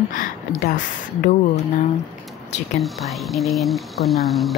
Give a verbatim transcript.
duff dough ng chicken pie. Nilagyan ko ng